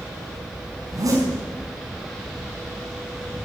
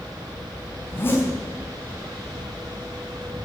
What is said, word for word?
(no speech)